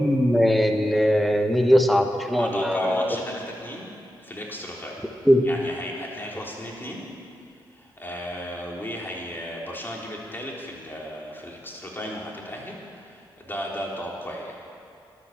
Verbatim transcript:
الميليو صعب شنو والله مش هتاخدني في الاكسترا تايم، يعني هي- هتلاقي خلاص اتنين اتنين آه وهي برشلونه تجيب التالت في ال- في الاكسترا تايم وهتتاهل. ده ده توقعي يعني.